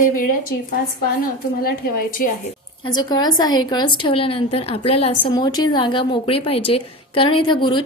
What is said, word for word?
विड्याची पाच पानं तुम्हाला ठेवायची आहेत. हा जो कळस आहे, कळस ठेवल्यानंतर आपल्याला समोरची जागा मोकळी पाहिजे, कारण इथे गुरु